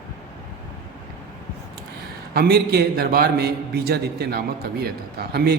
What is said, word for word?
हम्मीर के दरबार में बीजादित्य नामक कवि रहता था। हम्मीर